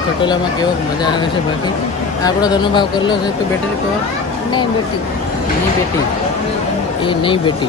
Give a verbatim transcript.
ખટોલામાં કેવો મજા આવે છે બાકી આપણો ધનો ભાવ કરેલો છે તો બેટી તો નહીં બેટી નહીં બેટી એ નહીં બેટી